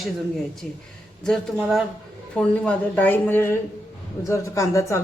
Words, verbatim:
शिजून घ्यायची. जर तुम्हाला फोडणीमध्ये डाळीमध्ये जर कांदा चालू